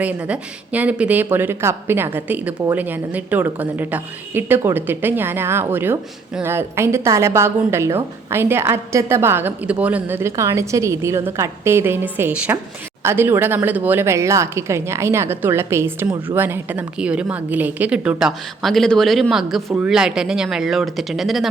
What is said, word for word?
പറയുന്നത്. ഞാനിപ്പോൾ ഇതേപോലെ ഒരു കപ്പിനകത്ത് ഇതുപോലെ ഞാനൊന്ന് ഇട്ട് കൊടുക്കുന്നുണ്ട് കേട്ടോ. ഇട്ട് കൊടുത്തിട്ട് ഞാൻ ആ ഒരു അതിൻ്റെ തലഭാഗം ഉണ്ടല്ലോ, അതിൻ്റെ അറ്റത്തെ ഭാഗം ഇതുപോലെ ഒന്ന് ഇതിൽ കാണിച്ച രീതിയിലൊന്ന് കട്ട് ചെയ്തതിന് ശേഷം അതിലൂടെ നമ്മൾ ഇതുപോലെ വെള്ളം ആക്കി കഴിഞ്ഞാൽ അതിനകത്തുള്ള പേസ്റ്റ് മുഴുവനായിട്ട് നമുക്ക് ഈ ഒരു മഗ്ഗിലേക്ക് കിട്ടും കേട്ടോ. മഗ്ഗിൽ ഇതുപോലെ ഒരു മഗ്ഗ് ഫുള്ളായിട്ട് തന്നെ ഞാൻ വെള്ളം എടുത്തിട്ടുണ്ട്. എന്നിട്ട്